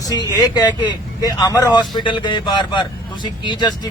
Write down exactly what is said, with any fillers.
ਤੁਸੀਂ ਇਹ ਕਹਿ ਕੇ ਕਿ ਅਮਰ ਹਸਪੀਟਲ ਗਏ ਬਾਰ-ਬਾਰ, ਤੁਸੀਂ ਕੀ ਜਸਟਿਫਾਈ